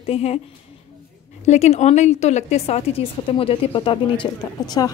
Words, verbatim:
हैं, लेकिन ऑनलाइन तो लगते साथ ही चीज़ ख़त्म हो जाती है, पता भी नहीं चलता। अच्छा